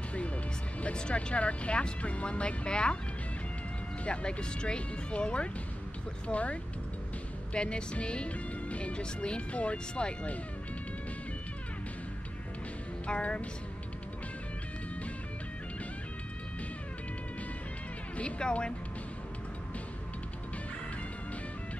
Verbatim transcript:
Release. Let's stretch out our calves. Bring one leg back. That leg is straight and forward. Foot forward. Bend this knee and just lean forward slightly. Arms. Keep going.